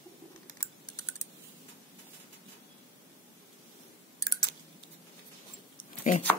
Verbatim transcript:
Oke.